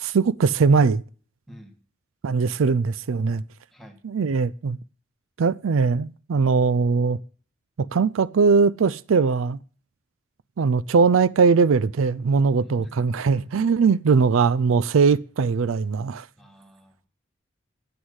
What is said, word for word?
すごく狭いうん。感じするんですよね。はい。えーだえーあのーもう感覚としては、あの、町内会レベルで物事を考えるのがもう精一杯ぐらいな、ああ。